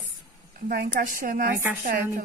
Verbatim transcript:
Vai encaixando as Vai encaixando